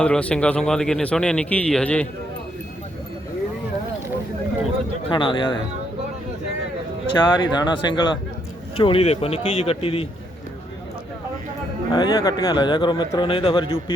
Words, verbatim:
ਮਤਲਬ ਸਿੰਘਾਂ ਸੁੰਗਾਂ ਦੀ ਕਿੰਨੀ ਸੋਹਣੀ ਨਿੱਕੀ ਜੀ ਹਜੇ ਥਣਾ ਦੇ ਆ ਚਾਰ ਹੀ ਦਾਣਾ ਸਿੰਗਲ ਝੋਲੀ ਦੇਖੋ ਨਿੱਕੀ ਜੀ ਕੱਟੀ ਦੀ ਇਹ ਜਿਹੀਆਂ ਕੱਟੀਆਂ ਲੈ ਜਾ ਕਰੋ ਮਿੱਤਰੋ, ਨਹੀਂ ਤਾਂ ਫਿਰ ਯੂਪੀ